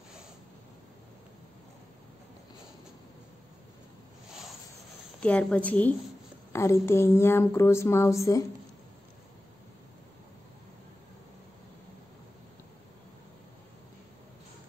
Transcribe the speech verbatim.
ત્યાર પછી આ રીતે અહીંયા આમ ક્રોસમાં આવશે.